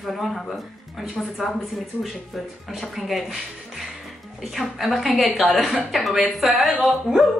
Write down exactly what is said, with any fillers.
verloren habe. Und ich muss jetzt warten, bis sie mir zugeschickt wird. Und ich habe kein Geld. Ich habe einfach kein Geld gerade. Ich habe aber jetzt zwei Euro. Woo!